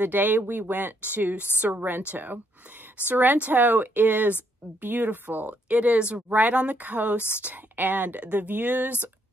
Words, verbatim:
the day we went to Sorrento. Sorrento is beautiful. It is right on the coast, and the views